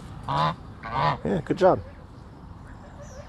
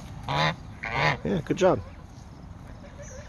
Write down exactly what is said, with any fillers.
Yeah, good job.